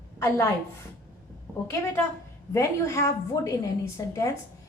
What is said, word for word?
alive. Okay beta, when you have would in any sentence,